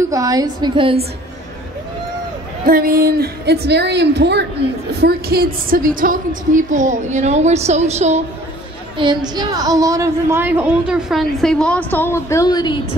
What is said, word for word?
You guys, because I mean, it's very important for kids to be talking to people, you know, we're social, and yeah, a lot of my older friends, they lost all ability to